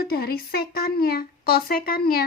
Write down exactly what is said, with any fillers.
dari sekannya, kosekannya.